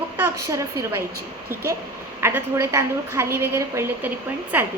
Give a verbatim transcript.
फक्त अक्षरं फिरवायची. ठीक आहे. आता थोडे तांदूळ खाली वगैरे पडले तरी पण चालते.